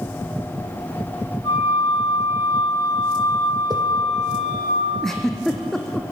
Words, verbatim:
(no speech)